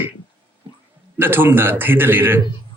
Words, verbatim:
那同的推的理论